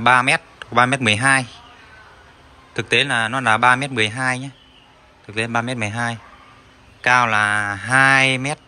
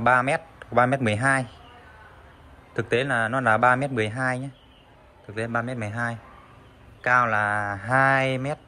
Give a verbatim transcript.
ba mét, ba mét mười hai. Thực tế là nó là ba mét mười hai nhé. Thực tế ba mét mười hai. Cao là hai mét